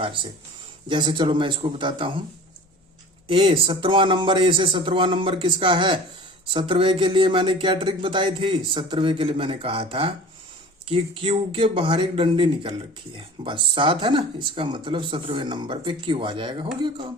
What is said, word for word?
से। जैसे चलो मैं इसको बताता हूं। ए सत्रहवां नंबर, ए से सत्रहवां नंबर किसका है? सत्रहवें के लिए मैंने क्या ट्रिक बताई थी? सत्रहवें के लिए मैंने कहा था कि क्यू के बाहर एक डंडी निकल रखी है, बस सात है ना, इसका मतलब सत्रहवें नंबर पे क्यू आ जाएगा, हो गया काम।